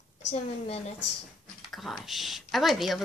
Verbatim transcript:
Seven minutes. Gosh, I might be able